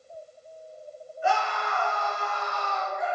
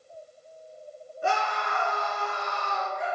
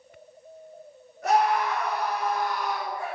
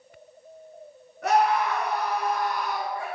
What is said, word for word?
(no speech)